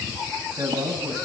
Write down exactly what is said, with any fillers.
Saya banget bos.